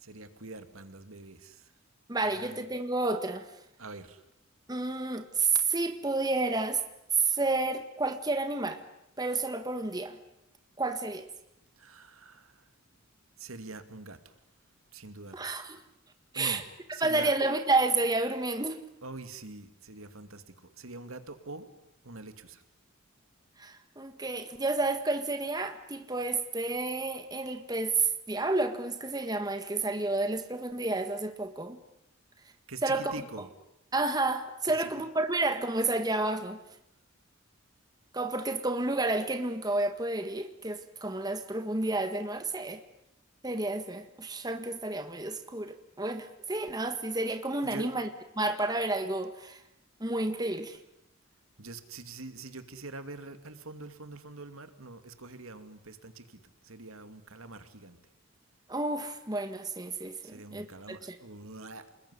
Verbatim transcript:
sería cuidar pandas bebés. Vale, yo te tengo otra. A ver. Mm, si pudieras ser cualquier animal, pero solo por un día, ¿cuál serías? Sería un gato, sin duda. No, Me pasaría sería... la mitad de ese día durmiendo. Uy, sí, sería fantástico. Sería un gato o una lechuza. Ok, ¿ya sabes cuál sería? Tipo este, el pez diablo, ¿cómo es que se llama? El que salió de las profundidades hace poco. Que es Solo como, chiquitico. ajá, solo Sí. como por mirar cómo es allá abajo. Como porque es como un lugar al que nunca voy a poder ir, que es como las profundidades del mar, sí. Sería ese. Ush, aunque estaría muy oscuro. Bueno, sí, no, sí, sería como un Yo, animal del mar para ver algo muy increíble. yo si, si- si yo quisiera ver al fondo, el fondo, el fondo del mar, no, escogería un pez tan chiquito. Sería un calamar gigante. Uf, bueno, sí, sí, sí. Sería un Está calamar. chévere. Uah.